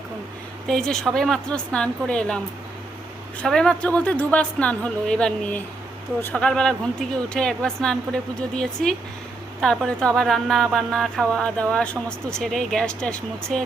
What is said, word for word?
এখন তো এই যে সবে মাত্র স্নান করে এলাম, সবে মাত্র বলতে দুবার স্নান হলো এবার নিয়ে। তো সকালবেলা ঘুম থেকে উঠে একবার স্নান করে পুজো দিয়েছি, তারপরে তো আবার রান্না বান্না খাওয়া দাওয়া সমস্ত ছেড়ে গ্যাস ট্যাস মুছে